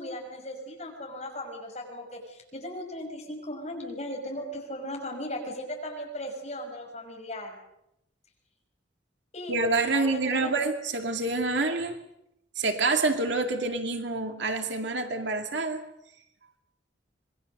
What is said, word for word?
vida necesitan formar una familia. O sea, como que yo tengo treinta y cinco años ya, yo tengo que formar una familia, que siente también presión de los familiares. Y, y agarran y de una vez se consiguen a alguien, se casan, tú lo ves que tienen hijos a la semana, está embarazada.